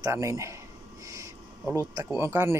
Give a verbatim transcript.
Niin olutta kun on kannettu